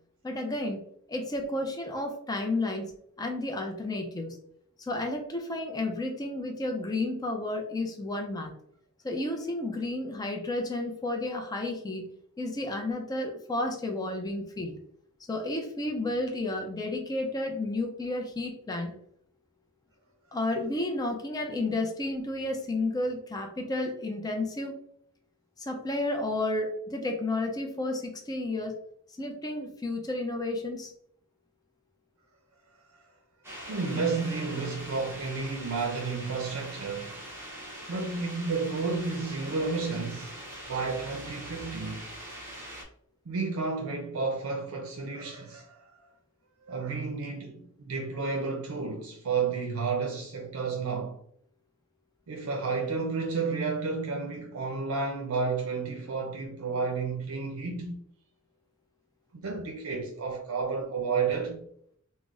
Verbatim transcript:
But again, it's a question of timelines and the alternatives. So, electrifying everything with your green power is one math. So, using green hydrogen for the high heat is the another fast evolving field. So, if we build a dedicated nuclear heat plant, are we knocking an industry into a single capital intensive supplier or the technology for sixty years, slipping future innovations? That's the risk of any major infrastructure. But if the goal is zero emissions by twenty fifty, we can't wait for perfect solutions. Uh, we need deployable tools for the hardest sectors now. If a high temperature reactor can be online by twenty forty providing clean heat, then decades of carbon avoided.